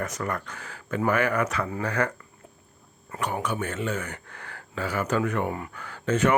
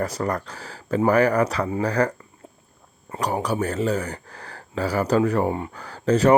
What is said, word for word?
สลักเป็นไม้อาถรรพ์นะฮะของเขมรเลยนะครับท่านผู้ชมในช่อง